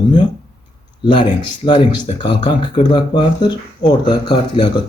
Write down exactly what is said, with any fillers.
olmuyor. Larynx. Larynx'te kalkan kıkırdak vardır. Orada kartilago